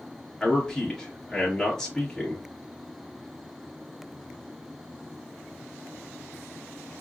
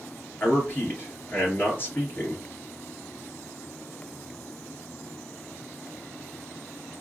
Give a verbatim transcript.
I repeat, I am not speaking.